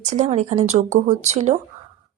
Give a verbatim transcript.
ছিলাম আর এখানে যজ্ঞ হচ্ছিল।